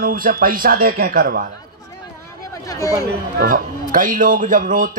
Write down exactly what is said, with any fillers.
उसे पैसा दे के करवा रहे। कई लोग जब रोते